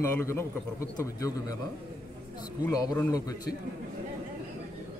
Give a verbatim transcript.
నాలుగున ఒక ప్రభుత్వ ఉద్యోగం మీద స్కూల్ ఆవరణలోకి వచ్చి